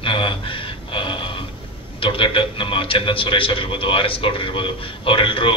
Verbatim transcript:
ದೊಡ್ಡ ದೊಡ್ಡ ನಮ್ಮ ಚಂದನ್ ಸುರೇಶ್ ಅವ್ರು ಇರ್ಬೋದು, ಆರ್ ಎಸ್ ಗೌಡ್ರು ಇರ್ಬೋದು, ಅವರೆಲ್ಲರೂ